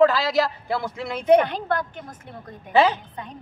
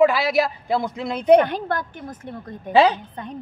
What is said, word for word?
पढ़ाया गया, क्या मुस्लिम नहीं थे? शाहीन बाग के मुस्लिमों को ही